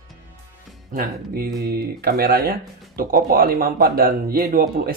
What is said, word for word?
Nah, di kameranya untuk Oppo A lima puluh empat dan Y dua puluh